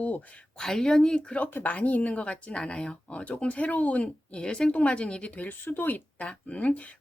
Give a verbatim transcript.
관련이 그렇게 많이 있는 것 같진 않아요. 어, 조금 새로운 일, 생뚱맞은 일이 될 수도 있다. 음,